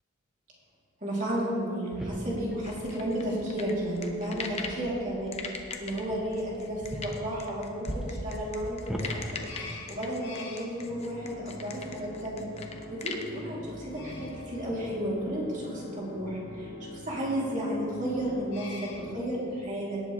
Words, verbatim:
أنا فعلًا يعني حاسة بيك وحاسة كمان بتفكيرك، يعني بعد تفكيرك كمان اللي هو ليه أدّي نفسي ر راحة وأنا ممكن أشتغل وأعمل فلوس أكتر، وبدل ما كمان يوم واحد أضعاف مرتبي، ودي بتقول عن شخصيتك حاجات كتير أوي حلوة، بتقول أنت شخص طموح، شخص عايز يعني تغيّر من نفسك وتغيّر من حالك.